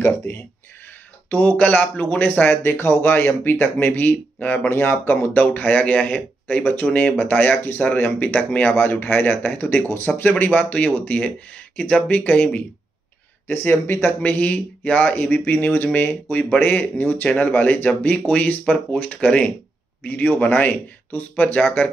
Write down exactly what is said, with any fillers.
करते हैं। तो कल आप लोगों ने शायद देखा होगा एमपी तक में भी बढ़िया आपका मुद्दा उठाया गया है। कई बच्चों ने बताया कि सर एमपी तक में आवाज़ उठाया जाता है। तो देखो, सबसे बड़ी बात तो ये होती है कि जब भी कहीं भी जैसे एमपी तक में ही या एबीपी न्यूज़ में कोई बड़े न्यूज़ चैनल वाले जब भी कोई इस पर पोस्ट करें, वीडियो बनाएं, तो उस पर जाकर